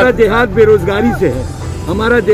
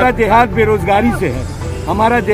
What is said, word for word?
देहात बेरोजगारी से है, हमारा